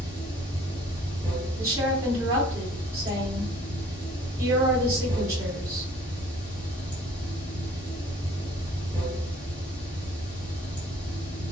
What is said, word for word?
The sheriff interrupted, saying, "Here are the signatures."